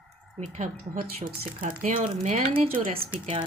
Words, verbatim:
मीठा बहुत शौक से खाते हैं। और मैंने जो रेसिपी तैयार